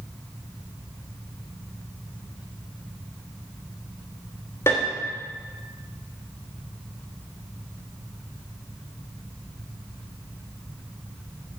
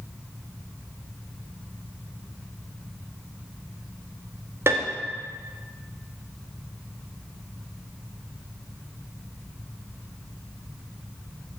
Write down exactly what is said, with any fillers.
(no speech)